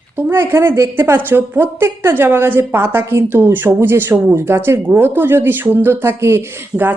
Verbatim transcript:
তোমরা এখানে দেখতে পাচ্ছ প্রত্যেকটা জবা গাছের পাতা কিন্তু সবুজে সবুজ। গাছের গ্রোথও যদি সুন্দর থাকে, গাছ